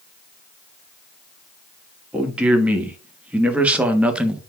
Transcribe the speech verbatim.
Oh, dear me, you never saw nothing